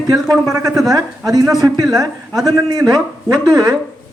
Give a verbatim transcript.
ತೆಲ್ಕೊಂಡು ಬರಕತ್ತದ, ಅದು ಇನ್ನೂ ಸುಟ್ಟಿಲ್ಲ. ಅದನ್ನು ನೀನು ಒಂದು